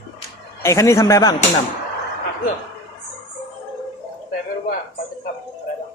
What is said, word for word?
ไอ้คันนี้ทำอะไรบ้างคุณนำหาเครื่องแต่ไม่รู้ว่าเขาจะทำอะไรบ้าง